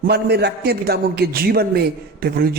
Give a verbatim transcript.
मन में रख के पिता उनके जीवन में प्रभु